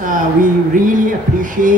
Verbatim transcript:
Uh, we really appreciate